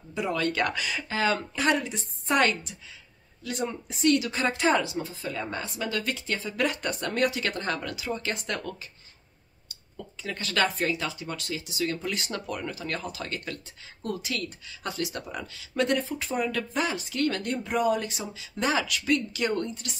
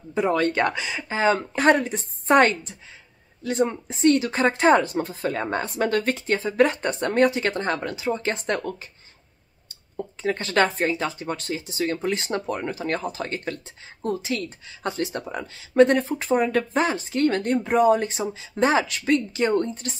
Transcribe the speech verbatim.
braiga. Eh, här är lite side, liksom sidokaraktärer som man får följa med, som ändå är viktiga för berättelsen. Men jag tycker att den här var den tråkigaste, och Och det är kanske därför jag inte alltid varit så jättesugen på att lyssna på den, utan jag har tagit väldigt god tid att lyssna på den. Men den är fortfarande välskriven. Det är en bra liksom världsbygge och intressant